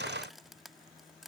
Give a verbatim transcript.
(no speech)